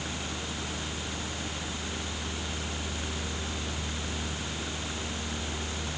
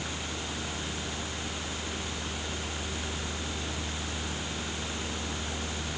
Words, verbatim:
(no speech)